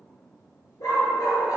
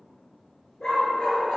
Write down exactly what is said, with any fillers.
(no speech)